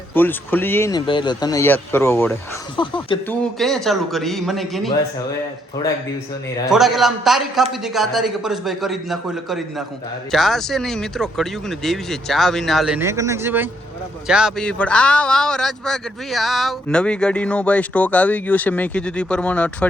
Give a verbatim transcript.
school ખુલી જાય ને એટલે તને યાદ કરવો પડે કે તું ક્યાં ચાલુ કરી મને કે નહીં બસ હવે થોડાક દિવસોની રાહ થોડાક એટલે આમ તારીખ આપી દે કે આ તારીખે પરેશભાઈ કરી જ નાખો એટલે કરી જ નાખું ચા છે નહીં મિત્રો કળિયુગ ને દેવી છે ચા વિના હાલે ને કનકજીભાઈ ચા પીવી પડે આવ આવ રાજભાઈ ગઢવી આવ નવી ગાડીનો ભાઈ સ્ટોક આવી ગયો છે મેં કીધું એ પ્રમાણે અઠવાડિયે